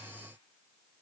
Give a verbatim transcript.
(no speech)